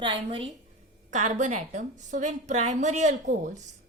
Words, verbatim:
primary carbon atom. So when primary alcohols